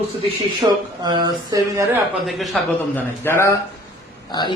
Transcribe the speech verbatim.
প্রস্তুতি শীর্ষক সেমিনারে আপনাদেরকে স্বাগতম জানাই। যারা